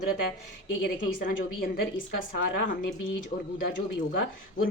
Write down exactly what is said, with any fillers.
जरूरत है कि ये देखें इस तरह जो भी अंदर इसका सारा हमने बीज और गूदा जो भी होगा वो